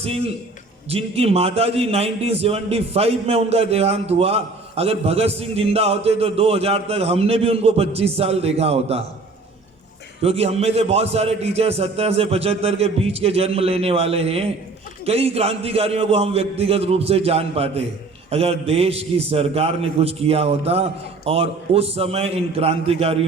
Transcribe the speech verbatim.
सिंह जिनकी माताजी उन्नीस सौ पचहत्तर में उनका देहांत हुआ, अगर भगत सिंह जिंदा होते तो दो हज़ार तक हमने भी उनको पच्चीस साल देखा होता, क्योंकि हम में से बहुत सारे टीचर सत्तर से पचहत्तर के बीच के जन्म लेने वाले हैं। कई क्रांतिकारियों को हम व्यक्तिगत रूप से जान पाते। अगर देश की सरकार ने कुछ किया होता और उस समय इन क्रांतिकारियों